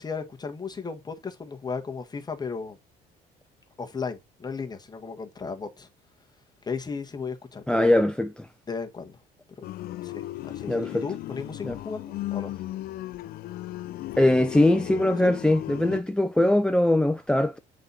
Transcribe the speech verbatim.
hacía escuchar música, un podcast cuando jugaba como FIFA, pero offline, no en línea, sino como contra bots. Que ahí sí, sí voy a escuchar. Ah, ya, perfecto. De vez en cuando. Pero, sí, así. Ya, perfecto. ¿Tú ponés música jugando o no? Eh, sí, sí, por lo general sí. Depende del tipo de juego, pero me gusta harto.